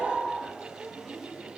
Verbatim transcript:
(no speech)